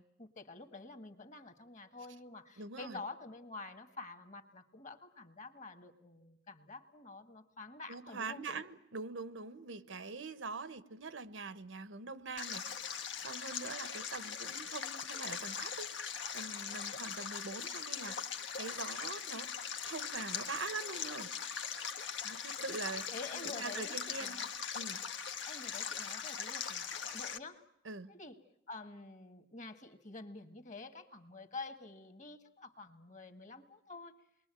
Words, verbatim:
kể cả lúc đấy là mình vẫn đang ở trong nhà thôi, nhưng mà Đúng cái rồi. gió từ bên ngoài nó phả vào mặt là cũng đã có cảm giác là được, ừm, cảm giác nó nó thoáng Nó đãng rồi, đúng thoáng không? đãng, đúng, đúng, đúng. Vì cái gió thì thứ nhất là nhà thì nhà hướng Đông Nam này, xong hơn nữa là cái tầng cũng không không phải là tầng thấp ấy, tầng tầng khoảng tầng mười bốn cho nên là cái gió nó thông vào nó đã lắm luôn rồi. Nó thật sự là Thế em vừa thấy thiên nhiên. Ừm. em vừa thấy chị nói về cái việc là chạy bộ nhá. Ừ. Thế thì, ờm, nhà chị thì gần biển như thế, cách khoảng mười cây thì đi chắc là khoảng mười mười lăm phút thôi.